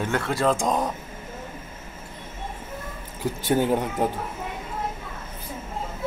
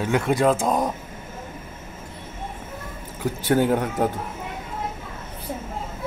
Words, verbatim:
लिख जाता, कुछ नहीं कर सकता तू।